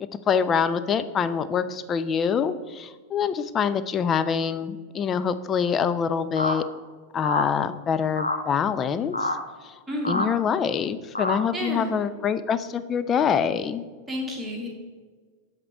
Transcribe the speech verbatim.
Get to play around with it, find what works for you, and then just find that you're having, you know, hopefully a little bit uh, better balance in your life. And I hope you have Yeah. a great rest of your day. Thank you.